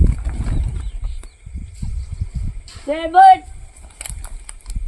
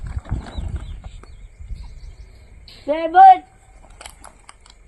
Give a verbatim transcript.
Seven.